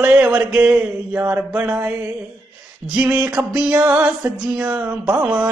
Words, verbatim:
वर्गे यार बनाए जिवें खब्बियां सज्जियां बावां